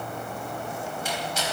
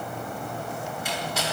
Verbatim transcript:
(no speech)